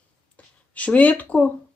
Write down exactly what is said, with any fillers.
швидко